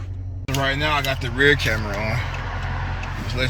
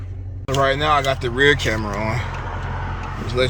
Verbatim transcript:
Right now I got the rear camera on. Just let